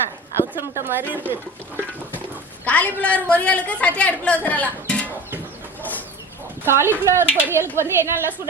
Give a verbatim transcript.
அவுச்ச முட்டை மாதிரி இருக்கு. காலிஃப்ளவர் பொரியலுக்கு சட்டி அடுப்புல வச்சிடலாம். காலிஃப்ளவர் பொரியலுக்கு வந்து என்னெல்லாம் சுட